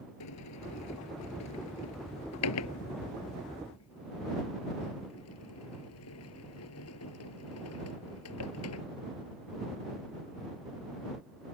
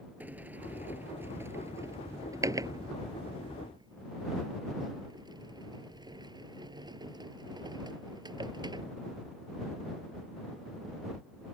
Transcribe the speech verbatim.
(no speech)